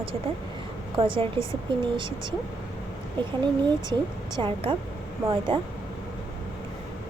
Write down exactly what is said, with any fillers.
মজাদার গজার রেসিপি নিয়ে এসেছি। এখানে নিয়েছি চার কাপ ময়দা,